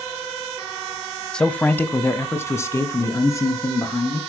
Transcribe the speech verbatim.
So frantic were their efforts to escape from the unseen thing behind me,